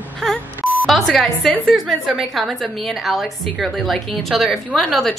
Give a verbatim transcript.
Also guys, since there's been so many comments of me and Alex secretly liking each other, if you want to know the